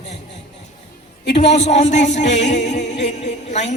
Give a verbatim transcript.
It was on this day in